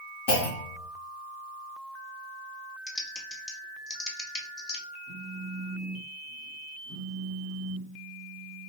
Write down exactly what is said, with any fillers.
(no speech)